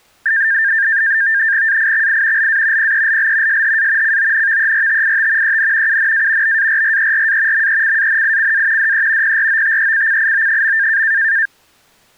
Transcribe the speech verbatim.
(no speech)